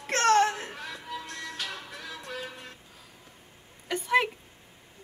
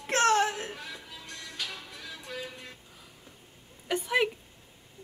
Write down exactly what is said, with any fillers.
God. It's like